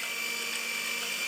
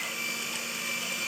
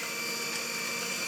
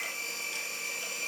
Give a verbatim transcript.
(no speech)